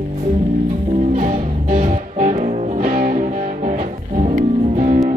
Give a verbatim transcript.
(no speech)